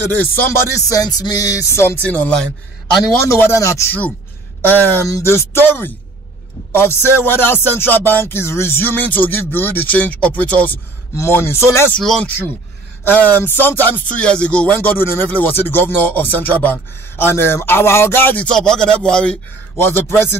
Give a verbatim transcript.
Today, somebody sent me something online and you want to know whether that's true. Um, the story of say whether central bank is resuming to give bureau de change operators money. So let's run through. Um, sometimes two years ago, when Godwin Emefiele was the governor of central bank, and um, our guy at the top, was the president.